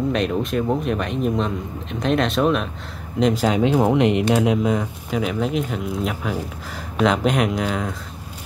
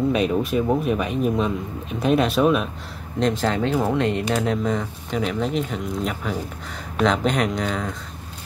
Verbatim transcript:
đầy đủ C bốn C bảy, nhưng mà em thấy đa số là anh em xài mấy cái mẫu này nên em theo này em lấy cái hàng nhập hàng làm cái hàng